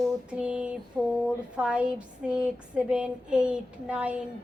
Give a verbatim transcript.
three four five six seven eight nine